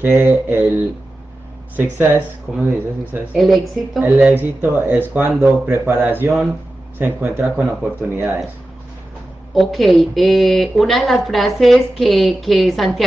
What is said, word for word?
que el success, ¿cómo se dice success? El éxito. El éxito es cuando preparación se encuentra con oportunidades. Ok, eh, una de las frases que, que Santiago